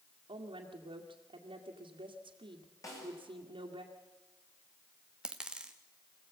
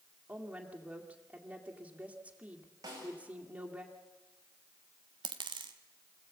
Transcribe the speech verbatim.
On went the boat at Netteke's best speed, which seemed no better.